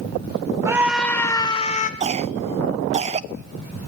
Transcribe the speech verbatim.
(no speech)